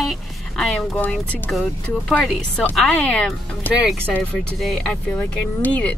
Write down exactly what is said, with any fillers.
I am going to go to a party. So I am very excited for today. I feel like I need it.